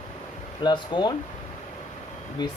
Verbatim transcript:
plus कोण B